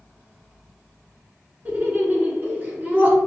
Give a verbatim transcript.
Mwah.